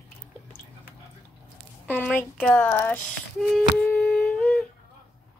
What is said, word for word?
Oh my gosh.